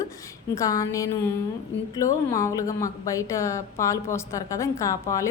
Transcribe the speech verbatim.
ఇంకా నేను ఇంట్లో మామూలుగా మాకు బయట పాలు పోస్తారు కదా, ఇంకా ఆ పాలే